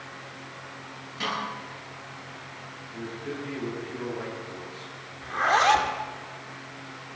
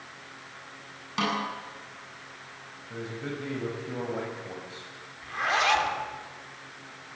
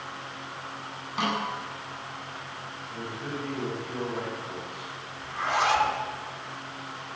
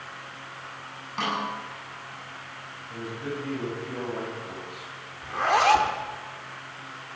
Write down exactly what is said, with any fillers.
There's a good deal of pure wakefulness.